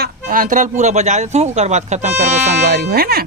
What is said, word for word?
अंतराल पूरा बजा देता हूँ, उसके बाद खत्म करबो संगवारी है ना।